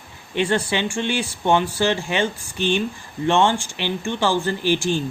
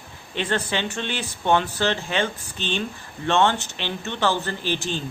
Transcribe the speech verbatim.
is a centrally sponsored health scheme launched in two thousand eighteen.